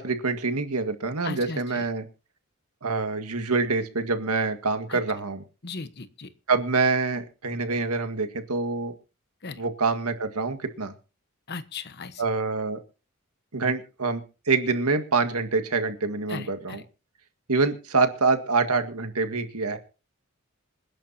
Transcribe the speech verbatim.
Frequently नहीं किया करता ना, अच्छा, जैसे अच्छा। मैं अ, यूजुअल डेज़ पे जब मैं काम कर अच्छा। रहा हूँ, जी, जी, जी। तब मैं कहीं न कहीं अगर हम देखें तो करेक्ट। वो काम मैं कर रहा हूँ कितना अच्छा, आई सी। अ, घंट अ, एक दिन में पाँच घंटे, छह घंटे मिनिमम करेक्ट, कर रहा हूँ। करेक्ट। इवन सात सात, आठ आठ घंटे भी किया है।